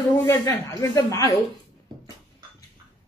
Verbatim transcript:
之后再蘸啥？就蘸麻油。